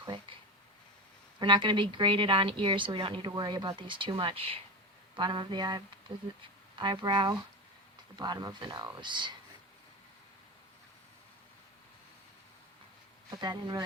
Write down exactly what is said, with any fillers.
quick. We're not going to be graded on ears, so we don't need to worry about these too much. Bottom of the eye, eyebrow to the bottom of the nose. Put that in really